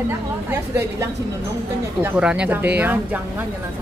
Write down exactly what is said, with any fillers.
Dia sudah bilang si Nunung kan ya bilang ukurannya gede ya. Jangan, jangan